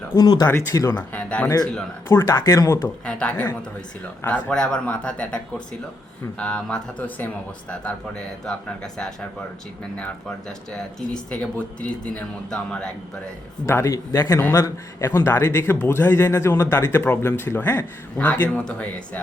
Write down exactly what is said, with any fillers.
কোনো দাড়ি ছিল না, হ্যাঁ দাড়ি ছিল না, ফুল টাকের মতো, হ্যাঁ টাকের মতো হয়েছিল। তারপরে আবার মাথাতে অ্যাটাক করছিল, মাথা তো সেম অবস্থা। তারপরে তো আপনার কাছে আসার পর ট্রিটমেন্ট নেওয়ার পর জাস্ট তিরিশ থেকে বত্রিশ দিনের মধ্যে আমার একবারে দাড়ি দেখেন ওনার এখন দাড়ি দেখে বোঝাই যায় না যে ওনার দাড়িতে প্রবলেম ছিল, হ্যাঁ ওনার মতো হয়ে গেছে।